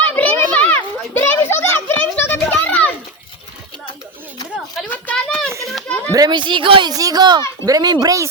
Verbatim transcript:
Bremi pa! Bremi sugat! Bremi sugat ni Karon! Kaliwat kanan! Kaliwat kanan! Bremi sigo! Sigo! Bremi brace!